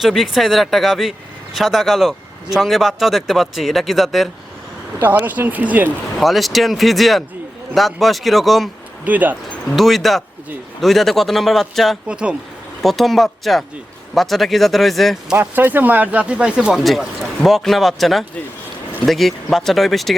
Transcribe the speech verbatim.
Big সাইজের একটা গাভী, সাদা কালো, সঙ্গে বাচ্চাও দেখতে পাচ্ছি। এটা কি জাতের? এটা হলস্টেইন ফ্রিজিয়ান। Holstein Friesian. দাঁত বয়স কি রকম? দুই দাঁত। দুই দাঁত। জি। দুই দাঁতে কত নাম্বার বাচ্চা? প্রথম। প্রথম বাচ্চা। জি। বাচ্চাটা কি জাতের হয়েছে? বাচ্চা হয়েছে মায়ের জাতি পাইছে বকনা বাচ্চা। বকনা বাচ্চা না? জি। দেখি বাচ্চাটা ওই পেছটি